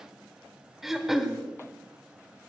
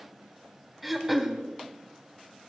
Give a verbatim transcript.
(no speech)